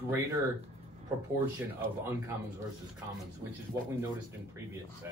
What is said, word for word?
greater proportion of uncommons versus commons, which is what we noticed in previous sets.